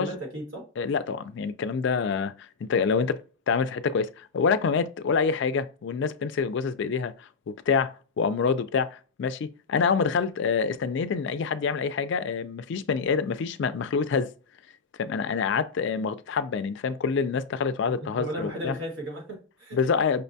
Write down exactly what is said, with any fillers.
مش اكيد صح. آه، لا طبعا، يعني الكلام ده، آه، انت لو انت بتتعامل في حته كويسه، ولا كمامات ولا اي حاجه، والناس بتمسك الجثث بايديها وبتاع وامراض وبتاع، ماشي. انا اول ما دخلت آه، استنيت ان اي حد يعمل اي حاجه، آه، مفيش بني ادم، مفيش م- مخلوق اتهز. فاهم؟ انا انا قعدت آه، مغطيت حبه، يعني انت فاهم، كل الناس دخلت وقعدت طب انا تهزر الوحيد اللي وبتاع. خايف يا جماعه. بالظبط.